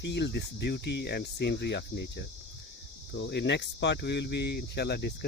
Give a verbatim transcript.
steal this beauty and scenery of nature. So in next part we will be inshallah discussing